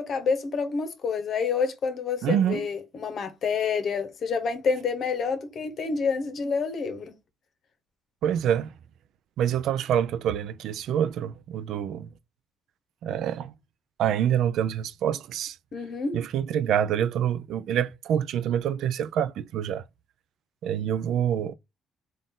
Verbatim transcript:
cabeça por algumas coisas. Aí hoje, quando você uhum. vê uma matéria, você já vai entender melhor do que entendia antes de ler o livro. Pois é. Mas eu tava te falando que eu tô lendo aqui esse outro, o do é, Ainda Não Temos Respostas. Uhum. E eu fiquei intrigado ali. Eu tô no, eu- ele é curtinho também, eu tô no terceiro capítulo já. É, e eu vou.